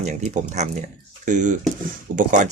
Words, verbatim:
อย่างที่ผมทำเนี่ยคืออุปกรณ์